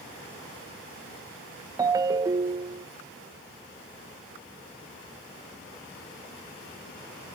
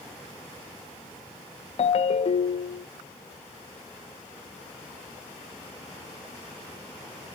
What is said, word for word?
(no speech)